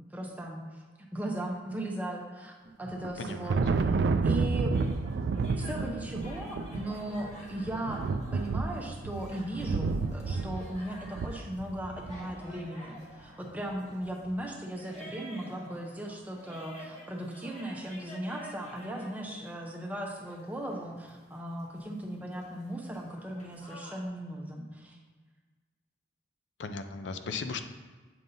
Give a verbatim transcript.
Просто глаза вылезают от этого всего. И все бы ничего, но я понимаю, что и вижу, что у меня это очень много отнимает времени. Вот прям я понимаю, что я за это время могла бы сделать что-то продуктивное, чем-то заняться, а я, знаешь, забиваю свою голову а, каким-то непонятным мусором, который мне совершенно не нужен. Понятно, да. Спасибо, что